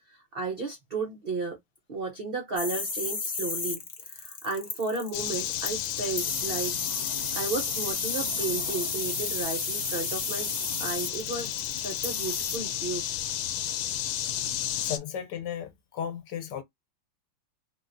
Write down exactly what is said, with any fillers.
I just stood there, watching the colors change slowly, and for a moment I felt like I was watching a painting created right in front of my eyes. It was such a beautiful view. Sunset in a calm place